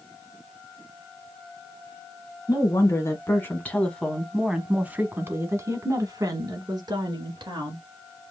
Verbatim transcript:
No wonder that Bertram telephoned more and more frequently that he had met a friend and was dining in town.